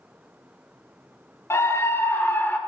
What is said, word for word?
(no speech)